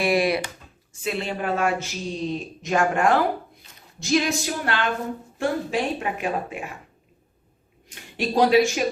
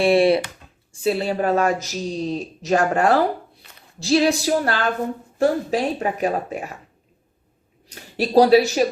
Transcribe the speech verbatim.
é, você lembra lá de, de Abraão? Direcionavam também para aquela terra. E quando ele chegou